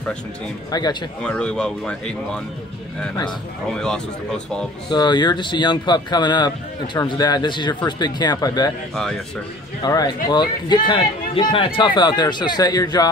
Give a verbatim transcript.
freshman team. I got you. It went really well. We went eight and one, and nice. uh, our only loss was the post fall. So you're just a young pup coming up in terms of that. This is your first big camp, I bet. Uh, yes, sir. All right. Well, get kind of get kind of tough out there. So set your jaw.